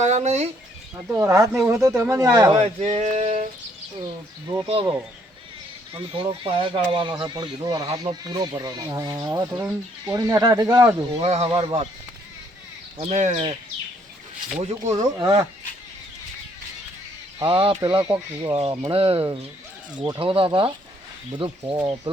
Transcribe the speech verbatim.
નહીં આ તો રાહત ને એવું હતું તેમાં નહીં આવ્યા છે જોતો હતો પણ થોડોક પાયા ગાળવાનો છે પણ કીધું રાહતનો પૂરો ભરવાનો હા થોડું પોણી નેઠા હેઠી ગાળાવજો હવે સવાર વાત અને હું શું કહું છું હા હા પેલા કોઈક મને ગોઠવતા હતા બધું